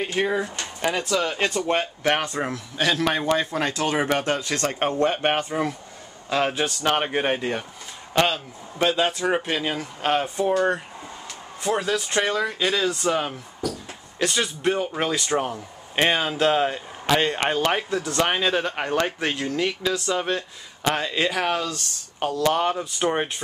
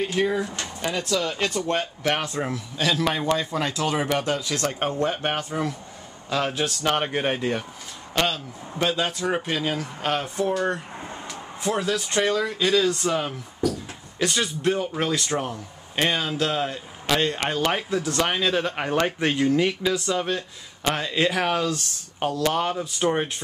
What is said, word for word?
here, and it's a it's a wet bathroom. And my wife, when I told her about that, she's like, a wet bathroom, uh, just not a good idea. Um, but that's her opinion. Uh, for for this trailer, it is um, it's just built really strong, and uh, I I like the design of it. I like the uniqueness of it. Uh, it has a lot of storage for